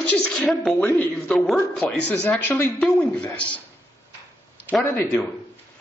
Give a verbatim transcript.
I just can't believe the workplace is actually doing this. What are they doing?